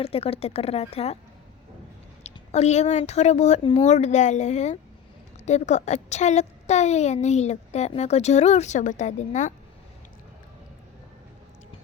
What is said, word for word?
करते करते कर रहा था। और ये मैंने थोड़े बहुत मोड डाले हैं, तो आपको अच्छा लगता है या नहीं लगता है मेरे को ज़रूर से बता देना।